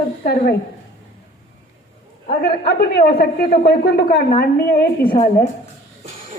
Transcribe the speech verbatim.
कार्रवाई अगर अब नहीं हो सकती तो कोई कुंभकार्ण नहीं है, एक ही साल है।